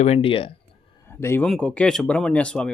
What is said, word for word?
வேண்டிய தெய்வம் கொக்கே சுப்பிரமணிய சுவாமி